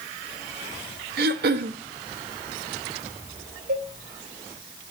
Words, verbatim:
(no speech)